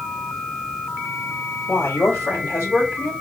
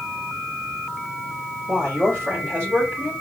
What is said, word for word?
Why, your friend has work near